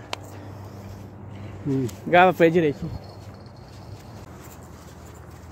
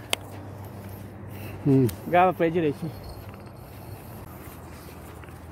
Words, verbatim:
Hum, grava pra ele direito.